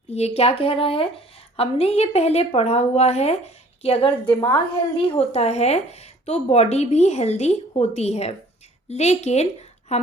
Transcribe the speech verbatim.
ये क्या कह रहा है, हमने ये पहले पढ़ा हुआ है कि अगर दिमाग हेल्दी होता है तो बॉडी भी हेल्दी होती है, लेकिन